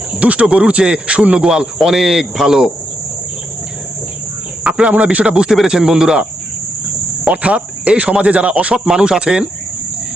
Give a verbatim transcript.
দুষ্ট গরুর চেয়ে শূন্য গোয়াল অনেক ভালো। আপনারা মনে হয় বিষয়টা বুঝতে পেরেছেন বন্ধুরা। অর্থাৎ এই সমাজে যারা অসৎ মানুষ আছেন